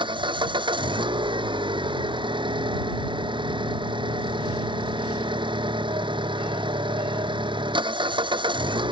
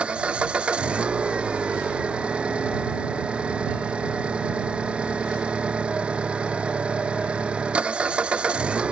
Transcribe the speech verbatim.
(no speech)